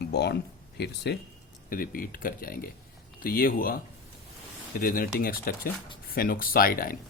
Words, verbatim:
Bond फिर से repeat कर जाएंगे। तो ये हुआ रेजोनेटिंग स्ट्रक्चर फेनोक्साइड आयन।